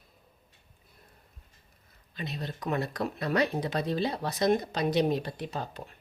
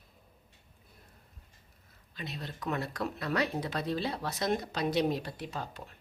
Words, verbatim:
அனைவருக்கும் வணக்கம். நம்ம இந்த பதிவில் வசந்த பஞ்சமியை பற்றி பார்ப்போம்.